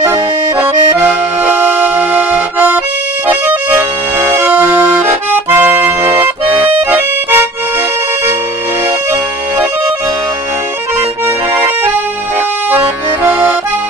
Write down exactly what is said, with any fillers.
(no speech)